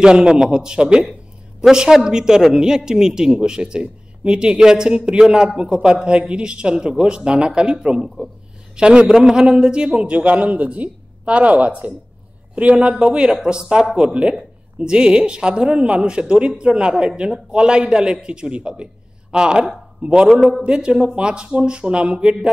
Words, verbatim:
জন্ম মহোৎসবে প্রসাদ বিতরণ নিয়ে একটি মিটিং বসেছে। মিটিংয়ে আছেন প্রিয়নাথ মুখোপাধ্যায়, গিরিশচন্দ্র ঘোষ, দানাকালী প্রমুখ। স্বামী ব্রহ্মানন্দজি এবং যোগানন্দজি তারাও আছেন। প্রিয়নাথ বাবু এরা প্রস্তাব করলেন যে সাধারণ মানুষের, দরিদ্র নারায়ের জন্য কলাই ডালের খিচুড়ি হবে, আর বড়লোকদের জন্য পাঁচ মণ সোনামুগের ডাল